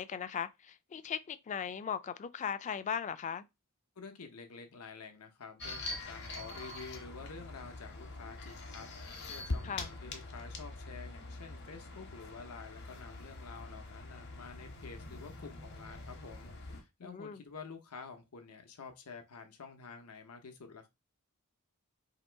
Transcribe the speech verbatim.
กันนะคะมีเทคนิคไหนเหมาะกับลูกค้าไทยบ้างเหรอคะธุรกิจเล็กๆรายแรงนะครับเริ่มจากการขอรีวิวหรือว่าเรื่องราวจากลูกค้าจริงครับเลือกช่องทางที่ค่ะลูกค้าชอบแชร์อย่างเช่น เฟซบุ๊ก หรือว่า ไลน์ แล้วก็นำเรื่องราวเหล่านั้นนะมาในเพจหรือว่ากลุ่มของร้านครับผมอืแล้วคุณคิดม ว่าลูกค้าของคุณเนี่ยชอบแชร์ผ่านช่องทางไหนมากที่สุดล่ะ